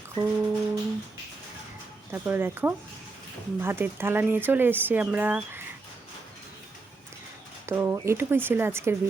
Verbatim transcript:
দেখো, তারপরে দেখো ভাতের থালা নিয়ে চলে এসেছি আমরা। তো এটুকুই ছিল আজকের ভিডিও।